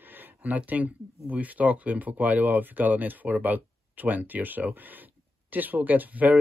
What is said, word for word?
And I think we've talked to him for quite a while. We've got on it for about twenty or so. This will get very